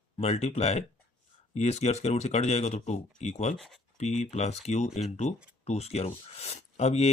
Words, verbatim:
Multiply, ये square square root से cut जाएगा तो two equal P plus Q into two square root. अब ये